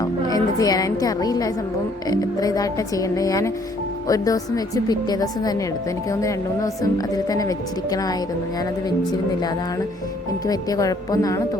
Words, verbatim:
എന്ത് ചെയ്യാൻ എനിക്കറിയില്ല സംഭവം എത്ര ഇതായിട്ടാണ് ചെയ്യേണ്ടത്. ഞാൻ ഒരു ദിവസം വെച്ച് പിറ്റേ ദിവസം തന്നെ എടുത്തു. എനിക്ക് തോന്നുന്നു രണ്ട് മൂന്ന് ദിവസം അതിൽ തന്നെ വെച്ചിരിക്കണമായിരുന്നു. ഞാനത് വെച്ചിരുന്നില്ല. അതാണ് എനിക്ക് പറ്റിയ കുഴപ്പമെന്നാണ് തോന്നുന്നത്.